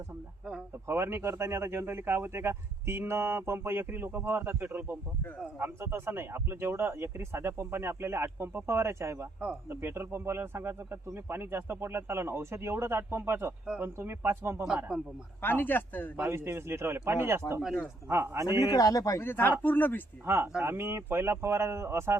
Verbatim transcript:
समजा तर फवारणी करताना आता जनरली काय होते का तीन पंप एकरी लोक फवारतात पेट्रोल पंप. आमचं तसं नाही, आपलं जेवढं एकरी साध्या पंपाने आपल्याला आठ पंप फवारायचे आहे बा. तर पेट्रोल पंपवाल्याला सांगायचं का तुम्ही पाणी जास्त पडल्यात चालू ना, औषध एवढंच आठ पंपाचं पण तुम्ही पाच पंप मारा, पाणी जास्त बावीस तेवीस लिटर वाले पाणी जास्त. हा आणि झाड पूर्ण भिजते. हा आम्ही पहिला फवारा असा